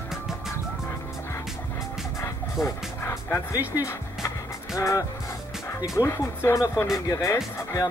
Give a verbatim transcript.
So, ganz wichtig, äh, die Grundfunktionen von dem Gerät werden